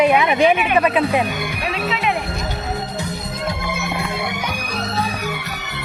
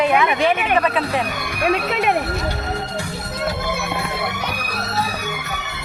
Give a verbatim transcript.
ಯಾರ ವೇಲ್ ಹಿಡ್ಕೋಬೇಕಂತೆ